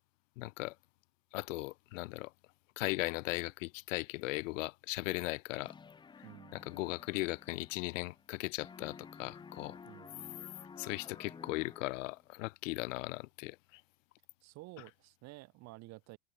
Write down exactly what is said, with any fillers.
なんか、あと、なんだろう、海外の大学行きたいけど英語が喋れないから、なんか語学留学にいち、にねんかけちゃったとか、こう、そういう人結構いるから、ラッキーだなぁなんて。そうですね。まあ、ありがたい。